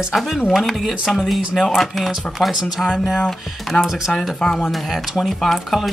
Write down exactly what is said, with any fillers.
I've been wanting to get some of these nail art pens for quite some time now, and I was excited to find one that had twenty-five colors